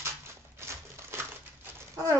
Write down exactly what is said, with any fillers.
I